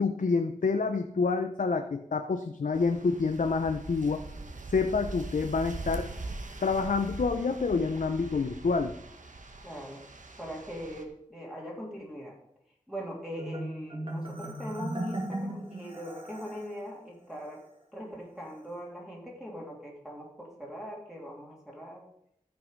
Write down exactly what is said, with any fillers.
tu clientela habitual, a la que está posicionada ya en tu tienda más antigua, sepa que ustedes van a estar trabajando todavía, pero ya en un ámbito virtual. Claro, para que eh, haya continuidad. Bueno, eh, el- nosotros tenemos un Instagram y de verdad que es buena idea estar refrescando a la gente que, bueno, que estamos por cerrar, que vamos a cerrar.